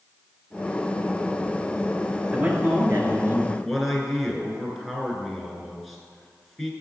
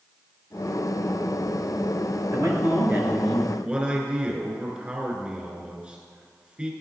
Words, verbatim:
The went home, yeah. One one idea overpowered me almost.